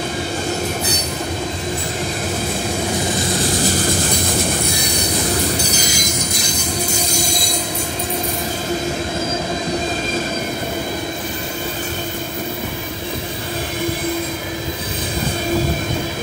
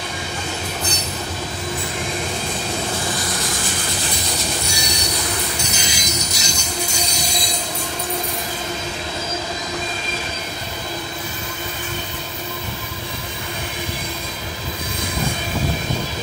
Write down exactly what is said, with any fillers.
(no speech)